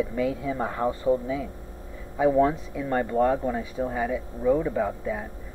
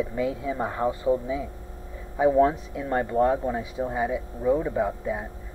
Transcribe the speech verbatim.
It made him a household name. I once, in my blog, when I still had it, wrote about that